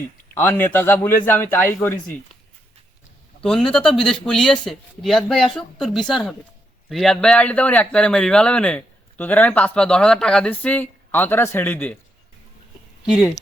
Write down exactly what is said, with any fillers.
আমার নেতা যা বলেছে আমি তাই করেছি। তোর নেতা তো বিদেশ পলিয়েছে, রিয়াদ ভাই আসুক, তোর বিচার হবে। রিয়াদ ভাই আসলে তো আমার একটারে মেরি ভালো হবে না। তোদের আমি পাঁচ পাঁচ দশ হাজার টাকা দিচ্ছি, আমার তোরা ছেড়ে দে। কি রে